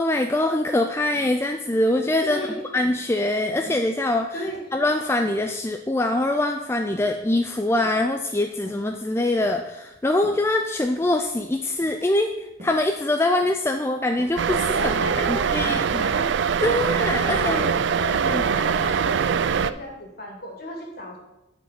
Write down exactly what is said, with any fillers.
Oh my god，很可怕哎，这样子我觉得真的很不安全。而且等一下哦，他乱翻你的食物啊，或者乱翻你的衣服啊，然后鞋子什么之类的，然后就要全部都洗一次，因为他们一直都在外面生活，感觉就不是很干净。对啊，而且。